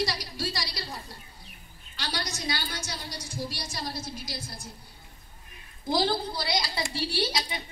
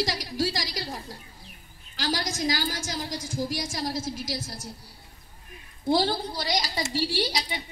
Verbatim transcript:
দুই তারিখের ঘটনা। আমার কাছে নাম আছে, আমার কাছে ছবি আছে, আমার কাছে ডিটেলস আছে। ওরকম করে একটা দিদি একটা